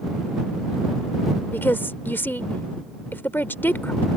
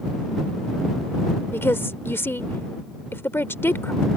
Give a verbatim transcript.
Because, you see, if the bridge did crumble,